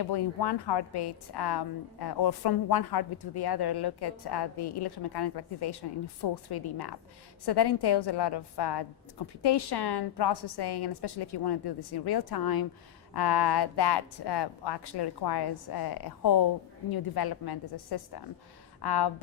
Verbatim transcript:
In one heartbeat, um, uh, or from one heartbeat to the other, look at uh, the electromechanical activation in a full three D map. So that entails a lot of uh, computation, processing, and especially if you want to do this in real time, uh, that uh, actually requires a, a whole new development as a system. Uh,